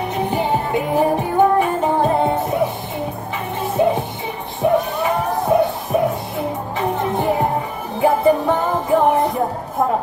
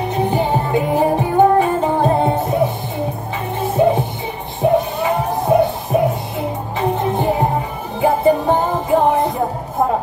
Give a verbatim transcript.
Got them all going.